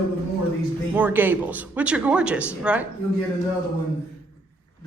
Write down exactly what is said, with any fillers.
More of these beams. More gables, which are gorgeous, yeah. Right? You'll get another one